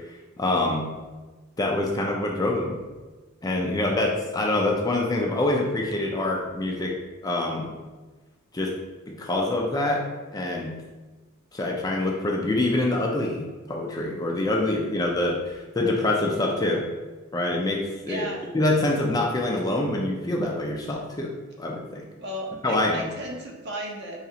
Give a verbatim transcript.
Um, that was kind of what drove them. And, you know, that's, I don't know, that's one of the things I've always appreciated art, music, um, just because of that. And so I try and look for the beauty even in the ugly poetry, or the ugly, you know, the, the depressive stuff too, right? It makes yeah. it, that sense of not feeling alone when you feel that way yourself too, I would think. Well, I, I, I tend to find that